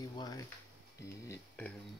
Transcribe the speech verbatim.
Y E M